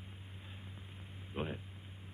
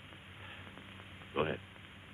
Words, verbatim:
Go ahead.